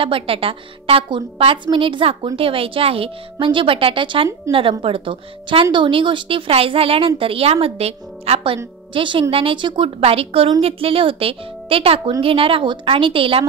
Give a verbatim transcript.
बटाटा टाकून पाच मिनिट झाकून ठेवायचे आहे, म्हणजे बटाटा छान नरम पडतो। छान दोन्ही गोष्टी फ्राय झाल्यानंतर यामध्ये आपण जे शेंगदाण्याचे कूट बारीक करून घेतलेले होते ते टाकून घेणार आहोत आणि तेलामध्ये